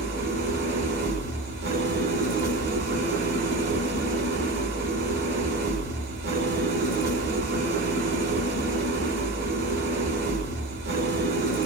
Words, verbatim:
(no speech)